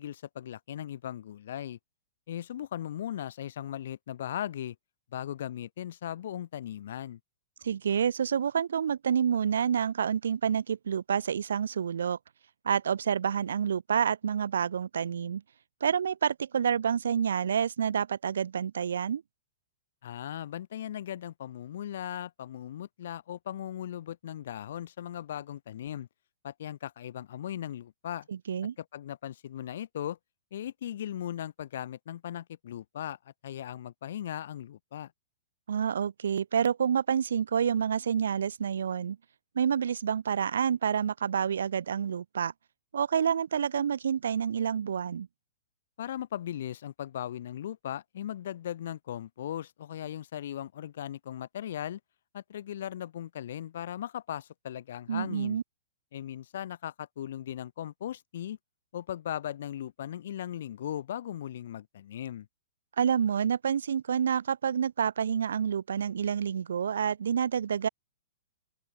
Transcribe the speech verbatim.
tigil sa paglaki ng ibang gulay. Eh, subukan mo muna sa isang maliit na bahagi bago gamitin sa buong taniman. Sige, susubukan kong magtanim muna ng kaunting panakip lupa sa isang sulok at obserbahan ang lupa at mga bagong tanim. Pero may partikular bang senyales na dapat agad bantayan? Ah, bantayan agad ang pamumula, pamumutla o pangungulubot ng dahon sa mga bagong tanim, pati ang kakaibang amoy ng lupa. At Sige. kapag napansin mo na ito, e itigil muna ang paggamit ng panakip lupa at hayaang magpahinga ang lupa. Ah, okay. Pero kung mapansin ko yung mga senyales na yon, may mabilis bang paraan para makabawi agad ang lupa? O kailangan talagang maghintay ng ilang buwan? Para mapabilis ang pagbawi ng lupa, ay magdagdag ng compost o kaya yung sariwang organikong material at regular na bungkalin para makapasok talaga ang hangin. Mm. E minsan nakakatulong din ang compost tea o pagbabad ng lupa ng ilang linggo bago muling magtanim. Alam mo, napansin ko na kapag nagpapahinga ang lupa ng ilang linggo at dinadagdagan